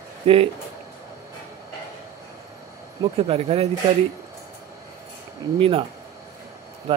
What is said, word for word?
के मुख्य कार्यकारी अधिकारी मीना